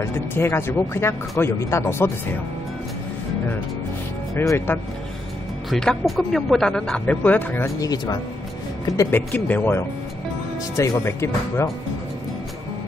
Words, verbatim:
알뜰티 해가지고 그냥 그거 여기다 넣어서 드세요. 음. 그리고 일단 불닭볶음면보다는 안 맵고요. 당연한 얘기지만 근데 맵긴 매워요. 진짜 이거 맵긴 맵고요.